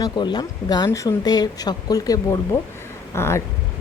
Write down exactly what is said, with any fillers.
করলাম গান শুনতে সকলকে বলবো। আর